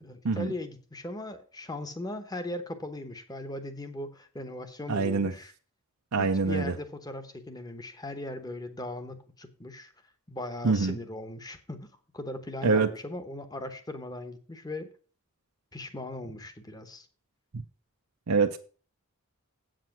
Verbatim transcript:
İtalya'ya gitmiş ama şansına her yer kapalıymış. Galiba dediğim bu renovasyon Aynen öyle. bozulmuş. Aynen Hiçbir öyle. yerde fotoğraf çekilememiş. Her yer böyle dağınık, uçukmuş. Hı Bayağı hı. sinir olmuş. O kadar plan Evet. yapmış ama onu araştırmadan gitmiş ve pişman olmuştu biraz. Evet.